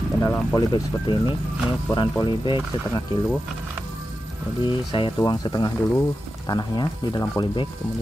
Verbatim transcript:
ke dalam polybag seperti ini. Ini ukuran polybag setengah kilo, jadi saya tuang setengah dulu tanahnya di dalam polybag, kemudian